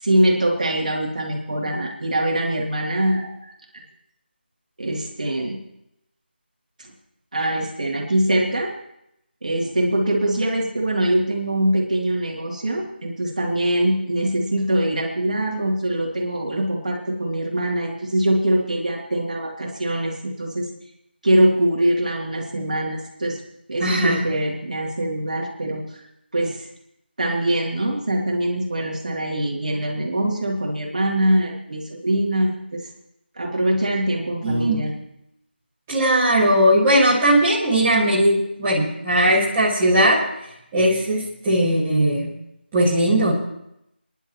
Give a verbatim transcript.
sí me toca ir ahorita mejor a ir a ver a mi hermana, este, a este, aquí cerca, este, porque pues ya ves que, bueno, yo tengo un pequeño negocio, entonces también necesito ir a cuidarlo, lo tengo, lo comparto con mi hermana, entonces yo quiero que ella tenga vacaciones, entonces quiero cubrirla unas semanas, entonces eso Ajá. es lo que me hace dudar, pero pues también, ¿no? O sea, también es bueno estar ahí viendo el negocio con mi hermana, mi sobrina, pues aprovechar el tiempo en familia. Claro, y bueno, también ir a Mérida, bueno, a esta ciudad es este, pues lindo.